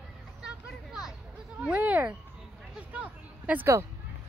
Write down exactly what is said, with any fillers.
Where? Let's go. Let's go.